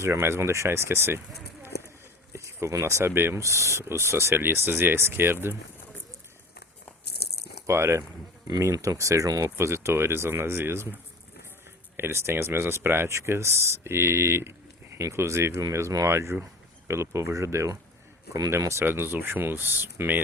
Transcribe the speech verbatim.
jamais vão deixar esquecer. E que, como nós sabemos, os socialistas e a esquerda, embora mintam que sejam opositores ao nazismo, eles têm as mesmas práticas e, inclusive, o mesmo ódio pelo povo judeu, como demonstrado nos últimos meses.